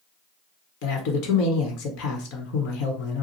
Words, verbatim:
And after the two maniacs had passed on whom I held mine